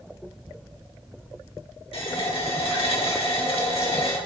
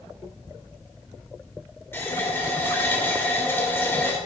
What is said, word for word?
(no speech)